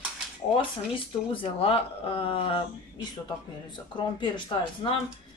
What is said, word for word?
Ovo sam isto uzela, uh, isto tako je za krompir, šta je znam.